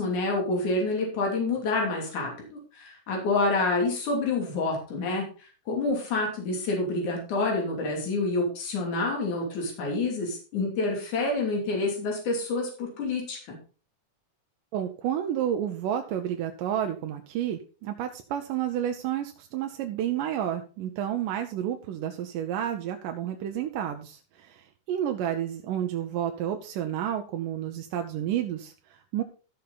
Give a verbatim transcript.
né, o governo ele pode mudar mais rápido. Agora, e sobre o voto, né? Como o fato de ser obrigatório no Brasil e opcional em outros países interfere no interesse das pessoas por política? Bom, quando o voto é obrigatório, como aqui, a participação nas eleições costuma ser bem maior, então mais grupos da sociedade acabam representados. Em lugares onde o voto é opcional, como nos Estados Unidos,